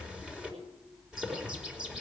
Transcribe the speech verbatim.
(no speech)